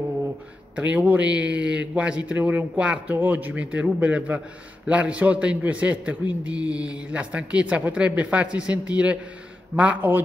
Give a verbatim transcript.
tre ore, quasi tre ore e un quarto oggi, mentre Rublev l'ha risolta in due set, quindi la stanchezza potrebbe farsi sentire, ma oggi